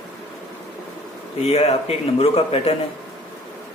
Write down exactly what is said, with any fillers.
तो ये आपके एक नंबरों का पैटर्न है।